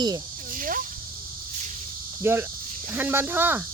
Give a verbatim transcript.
Vô hanh bên thôi.